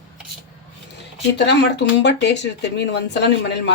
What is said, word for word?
ಈ ಥರ ಮಾಡಿ ತುಂಬ ಟೇಸ್ಟ್ ಇರುತ್ತೆ ಮೀನು. ಒಂದ್ಸಲ ನಿಮ್ಮ ಮನೇಲಿ